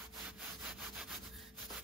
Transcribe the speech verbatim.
(no speech)